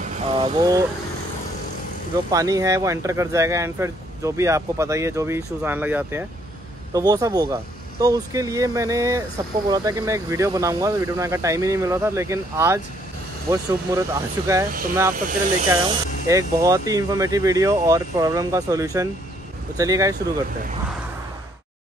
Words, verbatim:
आ, वो जो पानी है वो एंटर कर जाएगा एंड फिर जो भी आपको पता ही है जो भी इश्यूज आने लग जाते हैं तो वो सब होगा। तो उसके लिए मैंने सबको बोला था कि मैं एक वीडियो बनाऊंगा, तो वीडियो बनाने का टाइम ही नहीं मिल रहा था, लेकिन आज वो शुभ मुहूर्त आ चुका है। तो मैं आप सबके लिए लेके आया हूँ एक बहुत ही इन्फॉर्मेटिव वीडियो और प्रॉब्लम का सॉल्यूशन। तो चलिए गाइस शुरू करते हैं।